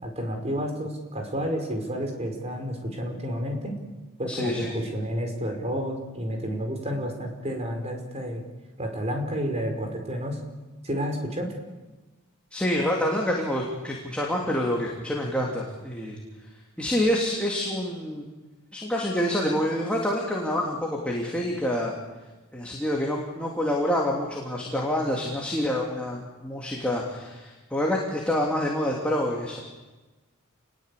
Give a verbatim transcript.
alternativas casuales y usuales que están escuchando últimamente, pues como que Sí, incursioné en esto de rock y me terminó gustando bastante la banda esta de Rata Blanca y la de Cuarteto de Nos. ¿Sí las has escuchado? sí, Rata Blanca tengo que escuchar más, pero lo que escuché me encanta. Y, y sí, es, es un, es un caso interesante, porque Rata Blanca era una banda un poco periférica, en el sentido de que no, no colaboraba mucho con las otras bandas, sino así era una música, porque acá estaba más de moda el progre,